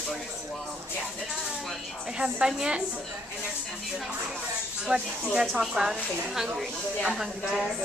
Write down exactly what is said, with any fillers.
I haven't fun yet? What? You gotta talk louder. I'm hungry. Yeah. I'm hungry too.